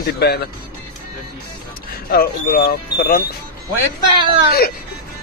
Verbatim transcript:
Senti bene. Bellissima. Allora, Ferran... È bella!